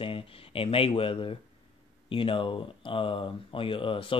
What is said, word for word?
and Mayweather, you know, um, on your uh, social